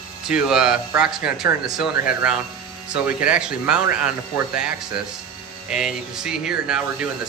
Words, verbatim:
to, uh, Brock's gonna turn the cylinder head around so we could actually mount it on the fourth axis. And you can see here, now we're doing the